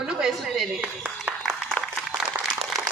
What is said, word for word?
ಬಯಸುತ್ತೇನೆ.